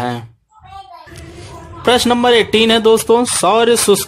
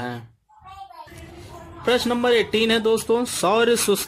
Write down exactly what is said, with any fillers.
प्रश्न नंबर अठारह है दोस्तों, सौर